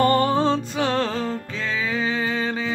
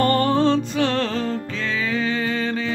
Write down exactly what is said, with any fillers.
once again.